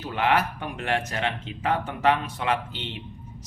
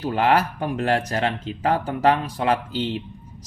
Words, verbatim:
itulah pembelajaran kita tentang sholat Id.